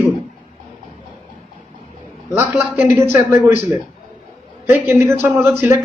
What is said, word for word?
lakh lakh candidates apply কৰিছিলে সেই ক্যান্ডিডেটছৰ মাজত সিলেক্ট